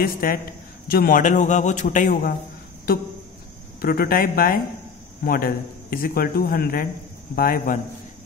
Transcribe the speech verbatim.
Is that जो model होगा वो छोटा ही होगा, तो prototype bye model is equal two hundred by one.